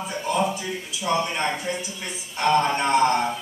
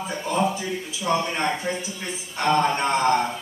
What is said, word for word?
The off-duty patrolman, Christopher, uh,